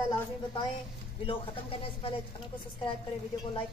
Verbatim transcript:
लाजमी बताएं। वीडियो खत्म करने से पहले चैनल को सब्सक्राइब करें, वीडियो को लाइक